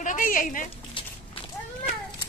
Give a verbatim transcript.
udah kayak ini.